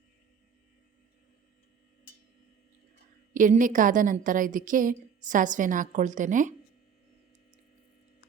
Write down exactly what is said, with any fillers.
ಎಣ್ಣೆ ಕಾದ ನಂತರ ಇದಕ್ಕೆ ಸಾಸಿವೆನ ಹಾಕ್ಕೊಳ್ತೇನೆ.